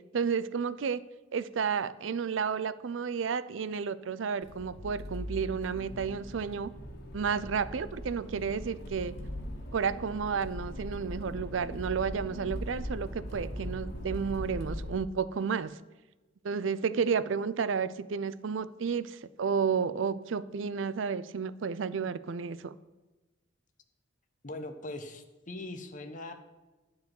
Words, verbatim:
Entonces, como que está en un lado la comodidad y en el otro saber cómo poder cumplir una meta y un sueño más rápido, porque no quiere decir que por acomodarnos en un mejor lugar no lo vayamos a lograr, solo que puede que nos demoremos un poco más. Entonces, te quería preguntar a ver si tienes como tips o, o qué opinas, a ver si me puedes ayudar con eso. Bueno, pues sí, suena.